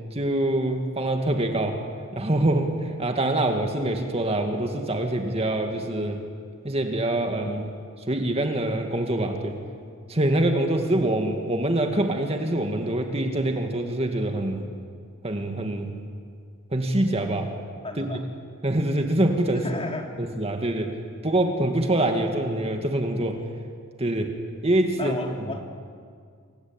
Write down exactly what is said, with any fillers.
就放到特别高，然后啊，当然啦，我是没有去做的啊，我都是找一些比较就是一些比较呃属于 event 的工作吧，对，所以那个工作是我我们的刻板印象就是我们都会对这类工作就是觉得很很很很虚假吧，对对，就是就是很不真实，真实啊，对对，不过很不错啦，也有这也有这份工作，对对，因为之前。那我我